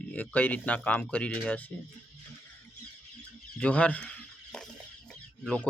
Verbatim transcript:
એ કઈ રીતના કામ કરી રહ્યા છે। જોહાર લોકો